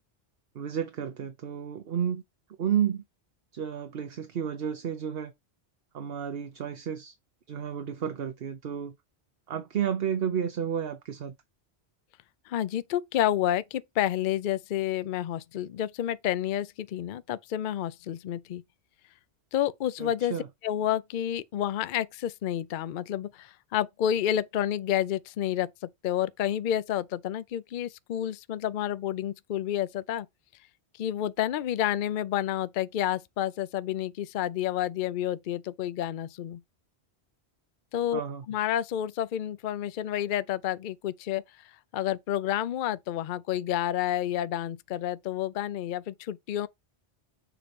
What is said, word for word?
Visit करते हैं, तो उन उन ज प्लेसेस की वजह से जो है हमारी चॉइसेस जो है वो डिफ़र करती है। तो आपके यहाँ पे कभी ऐसा हुआ है आपके साथ? हाँ जी, तो क्या हुआ है कि पहले जैसे मैं हॉस्टल जब से मैं टेन इयर्स की थी ना, तब से मैं हॉस्टल्स में थी। तो उस वजह अच्छा, से क्या हुआ कि वहाँ एक्सेस नहीं था, मतलब आप कोई इलेक्ट्रॉनिक गैजेट्स नहीं रख सकते हो। और कहीं भी ऐसा होता था ना, क्योंकि स्कूल्स मतलब हमारा बोर्डिंग स्कूल भी ऐसा था कि वो होता है ना, वीराने में बना होता है कि आसपास ऐसा भी नहीं कि शादियाँ वादियाँ भी होती है तो कोई गाना सुनो। तो हाँ, हाँ। हमारा सोर्स ऑफ इंफॉर्मेशन वही रहता था कि कुछ अगर प्रोग्राम हुआ तो वहाँ कोई गा रहा है या डांस कर रहा है तो वो गाने, या फिर छुट्टियों